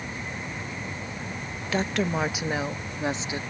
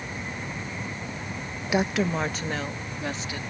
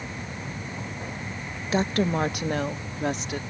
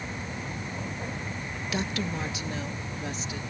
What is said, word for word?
Doctor Martineau rested.